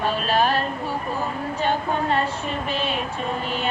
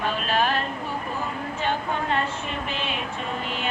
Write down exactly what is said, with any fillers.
মাওলার হুকুম যখন আসবে চলিয়া